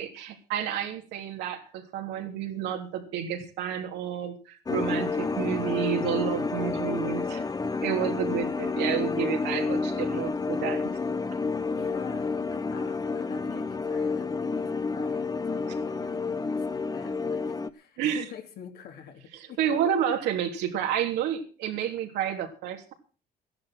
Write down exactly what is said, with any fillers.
And I'm saying that for someone who's not the biggest fan of romantic movies or love movies. It was a good movie. I would give it that. I watched it multiple times. It makes me cry. Wait, what about it makes you cry? I know it made me cry the first time.